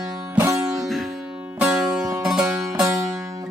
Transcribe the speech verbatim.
(no speech)